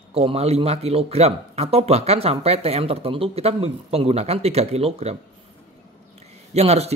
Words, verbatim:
koma lima kilogram atau bahkan sampai T M tertentu kita menggunakan tiga kilogram. Yang harus di